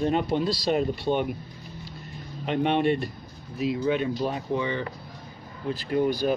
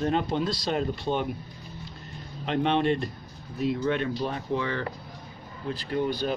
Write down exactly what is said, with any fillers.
Then up on this side of the plug, I mounted the red and black wire, which goes up